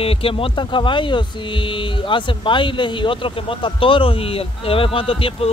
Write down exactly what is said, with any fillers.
que montan caballos y hacen bailes y otros que montan toros y a ver cuánto tiempo